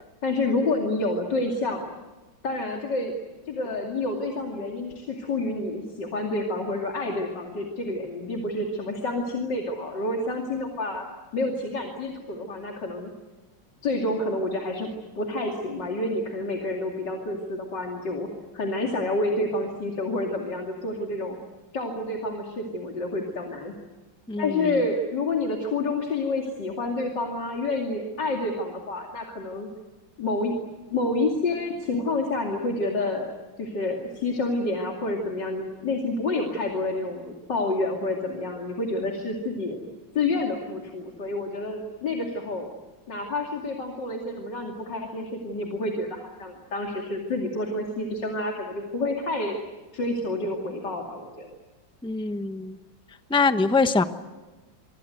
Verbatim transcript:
但是如果你有了对象，当然这个这个你有对象的原因是出于你喜欢对方或者说爱对方这这个原因，并不是什么相亲那种啊。如果相亲的话没有情感基础的话，那可能最终可能我觉得还是不太行吧，因为你可能每个人都比较自私的话，你就很难想要为对方牺牲或者怎么样，就做出这种照顾对方的事情，我觉得会比较难。但是如果你的初衷是因为喜欢对方啊，愿意爱对方的话，那可能某一某一些情况下，你会觉得就是牺牲一点啊，或者怎么样，你内心不会有太多的这种抱怨或者怎么样，你会觉得是自己自愿的付出。所以我觉得那个时候，哪怕是对方做了一些什么让你不开心的事情，你也不会觉得好像当时是自己做出了牺牲啊什么，就不会太追求这个回报吧，我觉得。嗯，那你会想